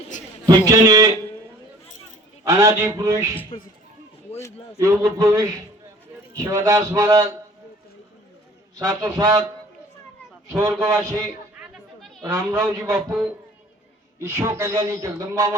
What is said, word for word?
तुमचे अनादि पुरुष योग पुरुष शिवदास महाराज सातोसात स्वर्गवासी रामरावजी बापू ईश्वर कल्याणी जगदंबा